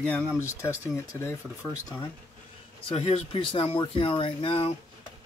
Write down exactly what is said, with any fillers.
Again, I'm just testing it today for the first time. So here's a piece that I'm working on right now.